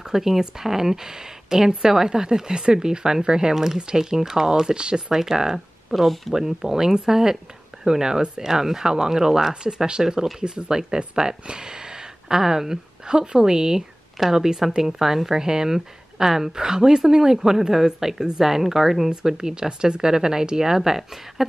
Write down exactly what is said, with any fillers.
clicking his pen. And so I thought that this would be fun for him when he's taking calls. It's just like a little wooden bowling set. Who knows um, how long it'll last, especially with little pieces like this. But um, hopefully that'll be something fun for him. Um, probably something like one of those like Zen gardens would be just as good of an idea. But I